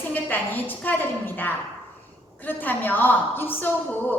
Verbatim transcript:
생겼다니 축하드립니다. 그렇다면 입소 후